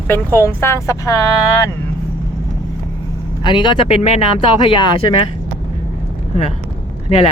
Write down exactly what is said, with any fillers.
เป็นโครงสร้างสะพานอันนี้ก็จะเป็นแม่น้ำเจ้าพระยาใช่ไหมเนี่ยแหละ